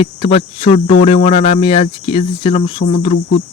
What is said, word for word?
দেখতে পাচ্ছ ডোরেমন, আর আমি আজকে এসেছিলাম সমুদ্র ঘুরতে।